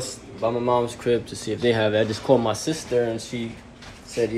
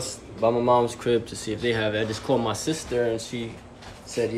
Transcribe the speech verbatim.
by my mom's crib to see if they have it. I just called my sister and she said